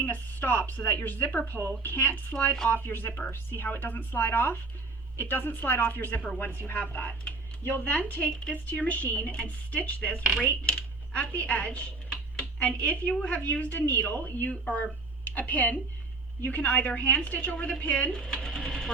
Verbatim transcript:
a stop so that your zipper pull can't slide off your zipper. See how it doesn't slide off? It doesn't slide off your zipper once you have that. You'll then take this to your machine and stitch this right at the edge. And if you have used a needle you or a pin, you can either hand stitch over the pin or